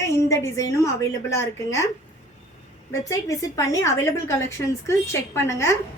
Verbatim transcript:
இந்த டிசைனும் அவைலபிளாக இருக்குங்க. வெப்சைட் விசிட் பண்ணி அவைலபிள் கலெக்ஷன்ஸ்க்கு செக் பண்ணுங்கள்.